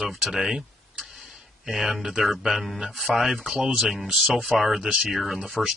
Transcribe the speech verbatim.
of today, and there have been five closings so far this year in the first